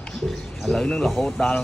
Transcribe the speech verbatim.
lớn nước là hốt đa